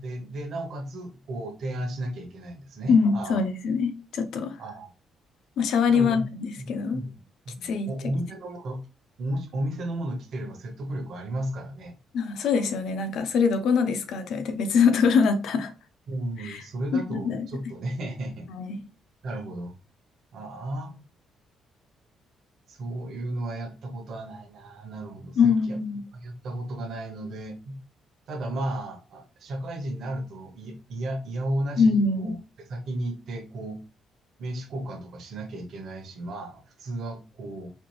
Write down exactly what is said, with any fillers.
で、で、なおかつ、こう、提案しなきゃいけないんですね。うん、そうあですね。ちょっと、あ、あまあ、シャワリはあるんですけど、うん、きついっちお、おゃきつい。店のもの、もしお店のもの着てれば説得力ありますからね。あ、そうですよね。なんか、それどこのですかって言われて別のところだったら、うん、それだなんだと、ちょっとね はい。なるほど。ああ、そういうのはやったことはないな。なるほど。う接客ん。はやったことがないので、ただまあ、社会人になると、い、いや、いやおうなうしに、ん。こう、出先に行って、こう、名刺交換とかしなきゃいけないし、まあ、普通は、こう、